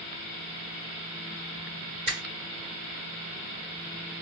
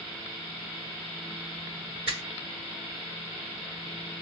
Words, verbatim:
(no speech)